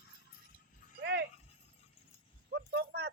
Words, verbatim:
เฮ้ยคนตกมา